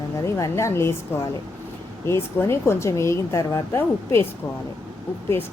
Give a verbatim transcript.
కదా ఇవన్నీ అందులో వేసుకోవాలి. వేసుకొని కొంచెం వేగిన తర్వాత ఉప్పు వేసుకోవాలి. ఉప్పు వేసుకొని